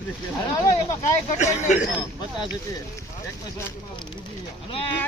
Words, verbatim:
હાલો એમાં કાઈ ઘટે નહીં. પચાસ રૂપિયા એક